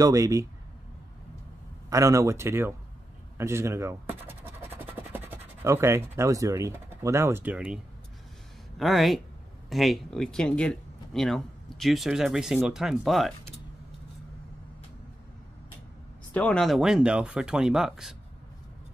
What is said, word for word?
Go, baby. I don't know what to do. I'm just gonna go. Okay, that was dirty. Well, that was dirty. Alright. Hey, we can't get, you know, juicers every single time, but still another win, though, for twenty bucks.